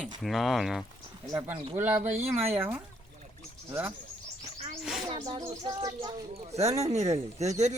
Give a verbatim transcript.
ના ના એટલે પણ ગુલાબાઈ એમ આયા હો સને ની રેલી તે